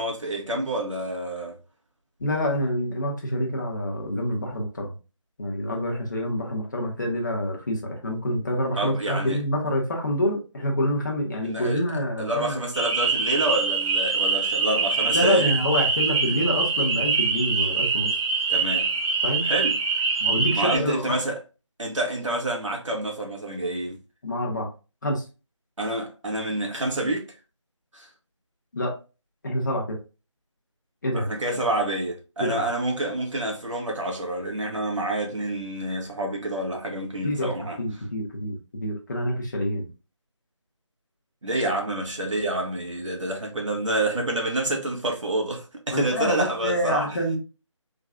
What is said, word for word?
نقعد في إيه كامب والّا لا، لأ، يعني نقعد في شاليه كده على جنب البحر محترم، يعني نأجر إحنا شاليه جنب البحر محترم هتلاقي الليلة رخيصة، إحنا ممكن تلات، أربع، خمس آه، تلاف جنيه يعني النفر يدفعهم دول، إحنا كلنا نخمن يعني ال كلنا الأربع، فاهم. خمس آلاف دولار في الليلة والّا ال والّا الخ الأربع، خمس لا، لأ، ليالي؟ يعني هو هيحسب لك الليلة أصلًا بألف جنيه والّا بألف ونُص، تمام، فاهم؟ حلو. هو بيديك ما هو أنت أنت شقة. مثلًا أنت أنت مثلًا معاك كام نفر مثلًا جايين؟ معانا أربعة، خمسة. أنا أنا من خمسة بيك؟ لأ، إحنا سبعة كده. إيه ده! إحنا كده سبعة بيّا، إيه؟ أنا أنا ممكن ممكن أقفّلهم لك عشرة لإن إحنا أنا معايا اتنين صحابي كده والّا حاجة ممكن كتير يا يلزقوا اسطى، معانا. كتير، كتير، كتير، كتير، كده هناكل شاليهين. ليه يا عم مش ليه يا عم ده ده ده إحنا كنا بن إحنا كنا بننام ستة نفار في أوضة. ما أنا لا فاهم، لأ بس بصراحة عشان